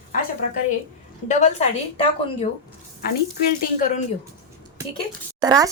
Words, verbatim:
अशा प्रकारे डबल साडी टाकून घेऊ आणि क्विल्टिंग करून घेऊ. ठीक आहे. तर